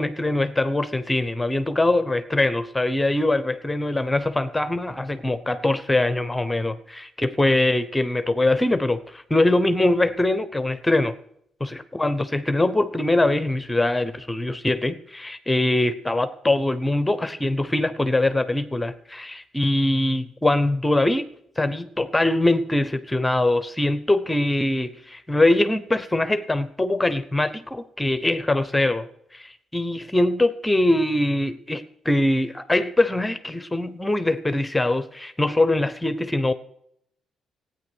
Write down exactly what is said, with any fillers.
estreno de Star Wars en cine, me habían tocado reestrenos. Había ido al reestreno de La Amenaza Fantasma hace como catorce años más o menos, que fue que me tocó ir al cine, pero no es lo mismo un reestreno que un estreno. Entonces, cuando se estrenó por primera vez en mi ciudad el episodio siete, eh, estaba todo el mundo haciendo filas por ir a ver la película. Y cuando la vi, salí totalmente decepcionado. Siento que Rey es un personaje tan poco carismático que es grosero. Y siento que este, hay personajes que son muy desperdiciados, no solo en las siete, sino